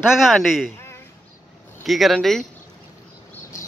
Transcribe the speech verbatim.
Dhaka aunty কি করেন